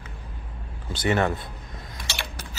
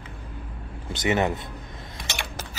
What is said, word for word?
خمسين ألف.